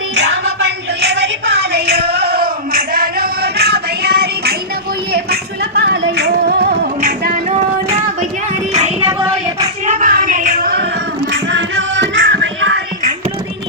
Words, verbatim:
జామ పండ్లు ఎవరి పాలయో మదనో నా వయ్యారి అయిన పోయే పక్షుల పాలయో మదనో నా వయ్యారి అయిన పోయే పక్షుల పాలయో